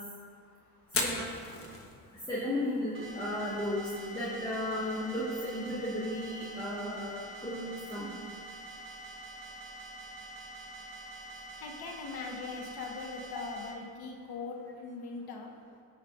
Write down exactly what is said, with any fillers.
seven uh, roads that uh, looks incredibly uh, gruesome. I can imagine I struggle with a bulky coat in winter.